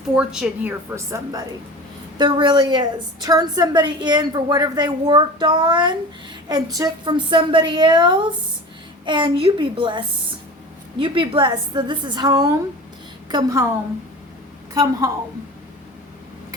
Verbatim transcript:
fortune here for somebody. There really is. Turn somebody in for whatever they worked on and took from somebody else, and you be blessed. You be blessed. So this is home. Come home. Come home.